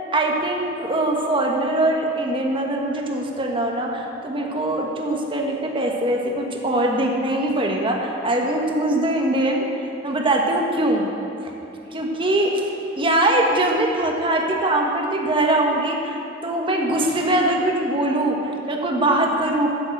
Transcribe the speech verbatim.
I think foreigner और Indian में अगर मुझे चूज़ करना हो ना, तो मेरे को चूज़ करने के लिए पैसे वैसे कुछ और देखना ही नहीं पड़ेगा। I will choose the Indian. मैं बताती हूँ क्यों। क्योंकि यार जब मैं थक हार के काम करके घर आऊँगी तो मैं गुस्से में अगर कुछ बोलूँ या कोई बात करूँ